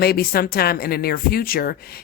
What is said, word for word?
maybe sometime in the near future,